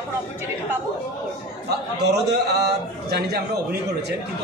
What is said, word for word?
Opportunity পাবো। দরদ জানি যে আমরা অভিনয় করেছেন, কিন্তু